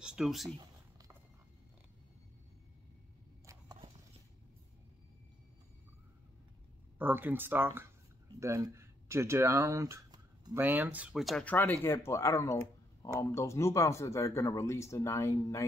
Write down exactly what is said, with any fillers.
Stussy. Birkenstock. Then Giant Vans, which I try to get, but I don't know. Um, those New Balances that are going to release the nine ninety.